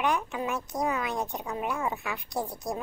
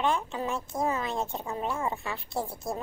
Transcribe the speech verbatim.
நம்மள கீமா வாங்கி வச்சிருக்கோம்ல ஒரு ஹாஃப் கேஜி கீமா